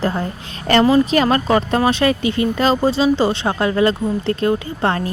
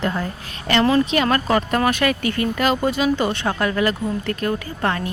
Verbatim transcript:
করতে হয়। এমনকি আমার কর্তামশাই টিফিনটাও পর্যন্ত সকালবেলা ঘুম থেকে উঠে বানিয়ে